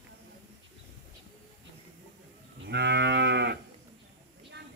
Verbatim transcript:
(no speech)